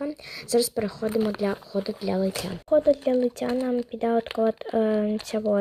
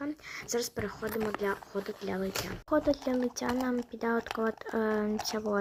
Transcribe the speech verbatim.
Зараз переходимо для ходу для лиця. Ходу для лиця нам піде от, от е, ця